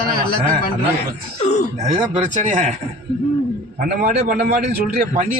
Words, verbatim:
அதுதான் பிரச்சனையே. பண்ண மாட்டேன் பண்ண மாட்டேன்னு சொல்றிய பண்ணி